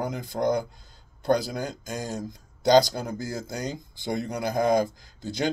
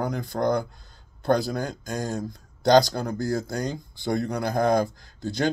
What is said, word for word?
running for president, and that's going to be a thing. So you're going to have the gender